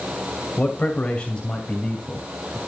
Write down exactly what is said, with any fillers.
What preparations might be needful?